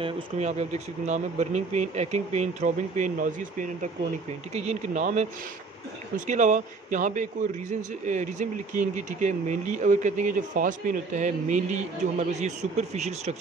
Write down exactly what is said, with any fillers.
उसको यहाँ पे आप देख सकते हैं नाम है burning pain, aching pen, throbbing pen, नॉजियस pen and the chronic pain. ठीक है, ये इनके नाम है। उसके अलावा यहाँ पे कोई रीज़न रीज़न भी लिखी है इनकी। ठीक है, मेनली अगर कहते हैं कि जो फास्ट पेन होता है मेनली जो हमारे पास ये सुपरफिशियल स्ट्रक्चर